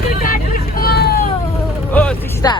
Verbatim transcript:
Oh, sister.